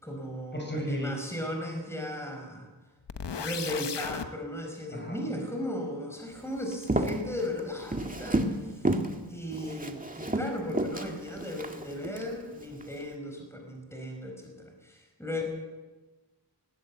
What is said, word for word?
como animaciones ya renderizadas, pero uno decía, Dios mío, es como, o sea, es como que es gente de verdad, ¿sabes? Y, y claro, porque uno venía de, de ver Nintendo, Super Nintendo, etcétera. Luego,